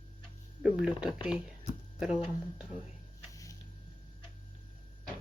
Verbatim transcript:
Люблю такий перламутровий.